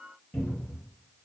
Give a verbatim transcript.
(no speech)